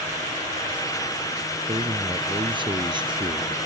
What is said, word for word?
Ele narrou em seu estilo.